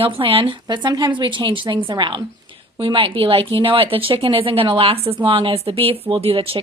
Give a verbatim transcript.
plan, but sometimes we change things around. We might be like, you know what, the chicken isn't going to last as long as the beef, we'll do the chicken